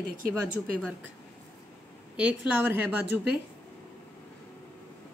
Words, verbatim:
देखिए बाजू पे वर्क, एक फ्लावर है बाजू पे